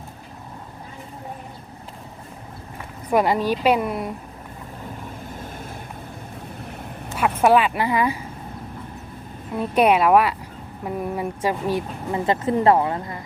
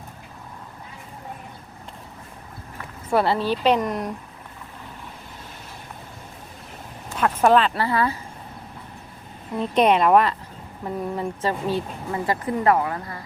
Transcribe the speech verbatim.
ส่วนอันนี้เป็นผักสลัดนะคะอันนี้แก่แล้วอะมันมันจะมีมันจะขึ้นดอกแล้วนะคะ